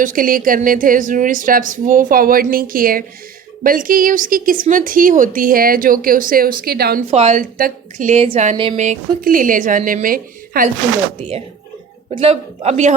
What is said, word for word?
उसके लिए करने थे ज़रूरी स्टेप्स वो फॉरवर्ड नहीं किए, बल्कि ये उसकी किस्मत ही होती है जो कि उसे उसके डाउनफॉल तक ले जाने में, क्विकली ले जाने में हेल्पफुल होती है। मतलब अब यहाँ